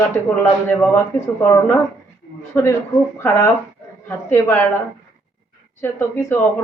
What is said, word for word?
কাটি করলাম যে বাবা কিছু করো না, শরীর খুব খারাপ, হাঁটতে পারে না, সে তো কিছু